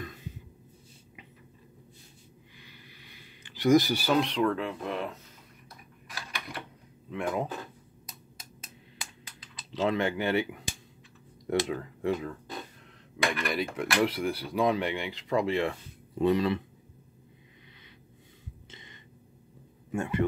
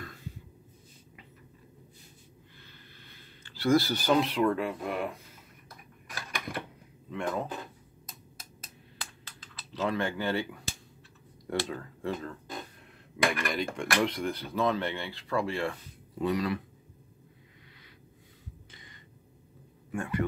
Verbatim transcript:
So this is some sort of uh, metal, non-magnetic. Those are those are magnetic, but most of this is non-magnetic. It's probably a aluminum. And that feels